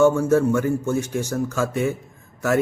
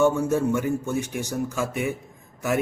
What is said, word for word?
ભાવબંદર marine police station ખાતે